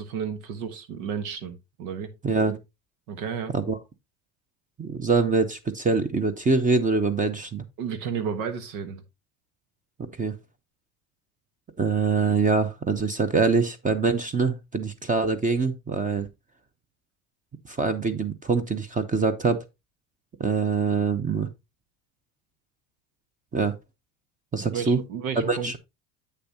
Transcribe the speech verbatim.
von den Versuchsmenschen, oder wie? Ja, Okay, ja. aber sollen wir jetzt speziell über Tiere reden oder über Menschen? Wir können über beides reden. Okay. Äh, ja, also ich sag ehrlich, bei Menschen bin ich klar dagegen, weil vor allem wegen dem Punkt, den ich gerade gesagt habe. Ähm, ja, was sagst Welch, du? Bei welcher Punkt? Menschen?